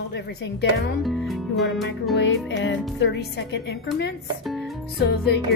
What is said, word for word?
Melt everything down. You want to microwave in thirty second increments so that you're